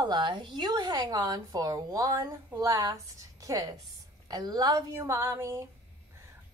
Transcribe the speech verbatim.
Paula, you hang on for one last kiss. I love you, Mommy.